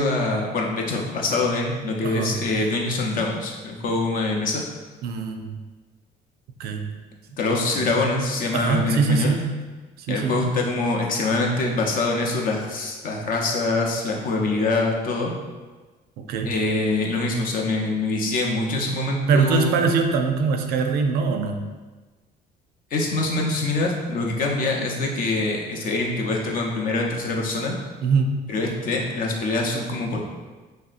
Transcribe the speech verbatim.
Uh, bueno, de hecho, basado en lo que es Ajá. eh, Dungeons and Dragons, el juego de mesa. Mm, ok. Calabozos y Dragones se llama Ajá, en sí, sí, español. sí. Sí, El sí. juego está como extremadamente basado en eso, las, las razas, la jugabilidad, todo. Ok. Eh, lo mismo, o sea, me, me vicié mucho en su Pero entonces momento. parecido también como Skyrim, ¿no? ¿O no? Es más o menos similar, lo que cambia es de que este que puede estar como en primera o tercera persona, Ujú. pero este, las peleas son como por